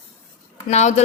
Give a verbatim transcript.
Now the